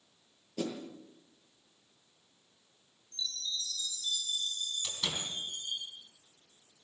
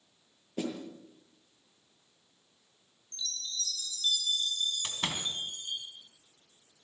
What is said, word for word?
(no speech)